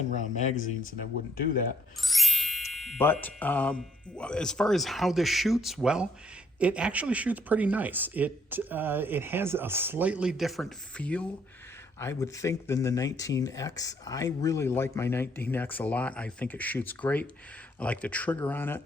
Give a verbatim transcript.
round magazines, and I wouldn't do that. But um, as far as how this shoots, well, it actually shoots pretty nice. It, uh, it has a slightly different feel, I would think, than the nineteen X. I really like my nineteen X a lot. I think it shoots great. I like the trigger on it.